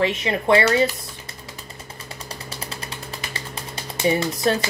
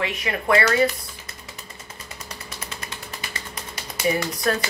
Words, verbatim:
Aquarius. In sense